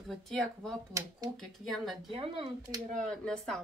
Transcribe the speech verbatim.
Va tiek va plaukų kiekvieną dieną, nu tai yra nesąmonė.